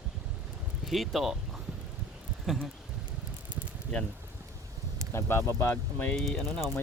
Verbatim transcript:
hito. Yan. Nagbababag, may ano na, may